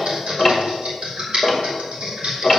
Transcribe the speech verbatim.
(no speech)